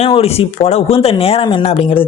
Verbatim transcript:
ஓடிசி போட உகந்த நேரம் என்ன அப்படிங்கிறது